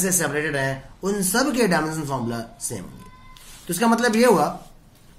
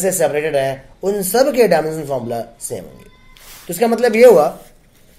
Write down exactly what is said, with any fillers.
से सेपरेटेड है उन सब के डायमेंशन फॉर्मूला सेम होंगे। तो इसका मतलब ये हुआ